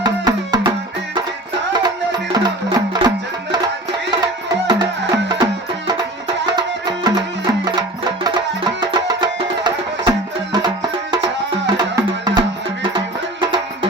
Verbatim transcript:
(no speech)